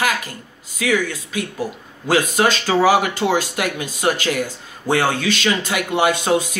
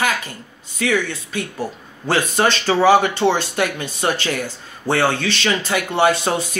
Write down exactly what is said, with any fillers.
attacking serious people with such derogatory statements such as, well, you shouldn't take life so seriously.